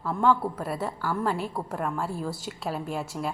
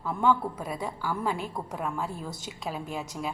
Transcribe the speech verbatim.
அம்மா கூப்பிட்றது அம்மனே கூப்பிட்ற மாதிரி யோசிச்சு கிளம்பியாச்சுங்க.